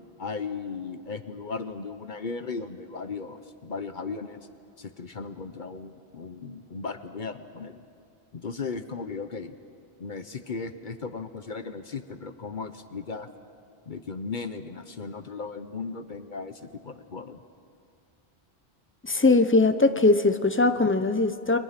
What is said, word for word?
Hay, es un lugar donde hubo una guerra y donde varios, varios aviones se estrellaron contra un, un, un barco de guerra. Entonces es como que, ok, me decís que esto podemos considerar que no existe, pero ¿cómo explicás de que un nene que nació en otro lado del mundo tenga ese tipo de recuerdos? Sí, fíjate que sí he escuchado como esas historias,